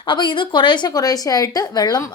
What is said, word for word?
അപ്പോൾ ഇത് കുറേശ്ശെ കുറേശ്ശെ ആയിട്ട് വെള്ളം